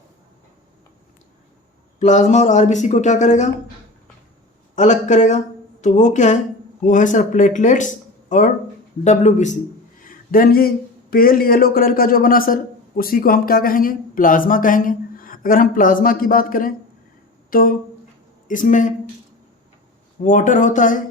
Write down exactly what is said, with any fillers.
Plasma और RBC को क्या करेगा, अलग करेगा। तो वो क्या है, वो है सर प्लेटलेट्स और डब्ल्यूबीसी। देन ये पेल येलो कलर का जो बना सर, उसी को हम क्या कहेंगे, प्लाज्मा कहेंगे। अगर हम प्लाज्मा की बात करें तो इसमें वाटर होता है,